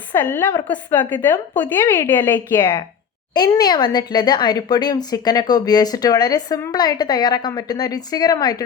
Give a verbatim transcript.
എല്ലാവർക്കും സ്വാഗതം പുതിയ വീഡിയോയിലേക്ക്. ഇന്ന് ഞാൻ വന്നിട്ടുള്ളത് അരിപ്പൊടിയും ചിക്കനൊക്കെ ഉപയോഗിച്ചിട്ട് വളരെ സിമ്പിളായിട്ട് തയ്യാറാക്കാൻ പറ്റുന്ന രുചികരമായിട്ടുള്ള